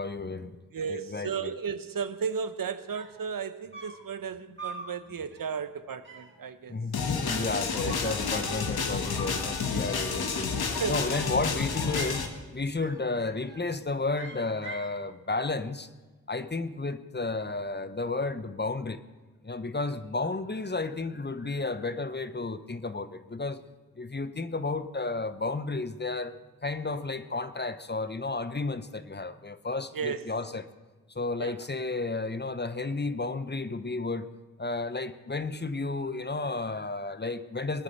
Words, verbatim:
How you will. Yes, so Exactly. it's something of that sort. So I think this word has been coined by the H R department, I guess. Yeah, the H R department has also uh, P R agency. No, like what we should do is we should uh, replace the word uh, balance, I think, with uh, the word boundary. You know, because boundaries, I think, would be a better way to think about it. Because if you think about uh, boundaries, they are kind of like contracts or you know agreements that you have uh, first with Yes. yourself. So, like Yeah. say, uh, you know, the healthy boundary to be would uh, like when should you you know uh, like when does the